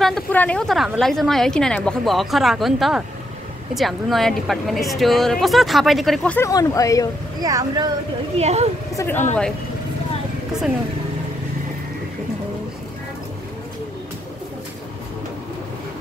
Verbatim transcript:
त पुरानै हो तर हाम्रो लागि चाहिँ नयाँ हो किनभने हामी भर्खर भर्खर आएको नि त यो चाहिँ हाम्रो नयाँ डिपार्टमेन्ट स्टोर कसरी थाहा पाइदिएको रे कसरी अनु भयो यो हाम्रो कसरी अनु भयो कसरी